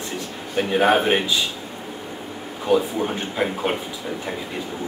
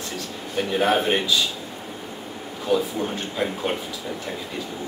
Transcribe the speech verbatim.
When your average, call it four hundred pound cod, it's about ten p p to the whole